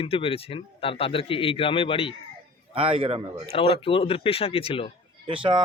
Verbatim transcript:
চিনতে পেরেছেন তার তাদের কি এই গ্রামে বাড়ি? হ্যাঁ এই গ্রামে বাড়ি। আর ওরা ওদের পেশা কি ছিল? পেশা